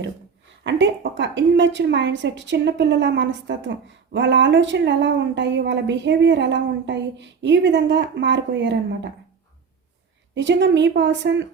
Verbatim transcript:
అంటే ఒక immature mind set, చిన్నపిల్లల మనస్తత్వం, వాళ్ళ ఆలోచనలు ఎలా ఉంటాయి, వాళ్ళ బిహేవియర్ ఎలా ఉంటాయి, ఈ విధంగా మారిపోయారనమాట. నిజంగా మీ పర్సన్